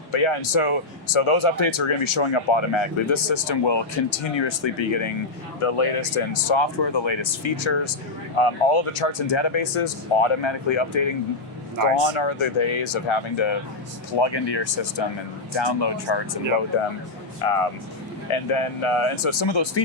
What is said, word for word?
But yeah, and so so those updates are going to be showing up automatically. This system will continuously be getting the latest in software, the latest features. Um, all of the charts and databases automatically updating. Nice. Gone are the days of having to plug into your system and download charts and yep. load them. Um, and then uh, and so some of those features